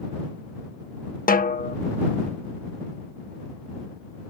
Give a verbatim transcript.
(no speech)